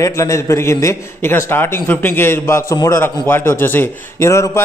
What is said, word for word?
రేట్లు అనేది పెరిగింది. ఇక్కడ స్టార్టింగ్ ఫిఫ్టీన్ కేజీ బాక్స్ మూడో రకం క్వాలిటీ వచ్చేసి ఇరవై రూపాయలు